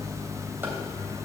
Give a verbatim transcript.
(no speech)